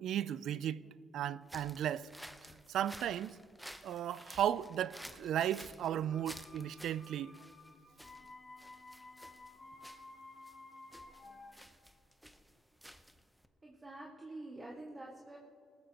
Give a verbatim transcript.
is vigid and endless. Sometimes, uh, how that lifts our mood instantly. Exactly. I think that's where